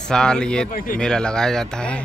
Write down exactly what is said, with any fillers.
साल ये मेला लगाया जाता है।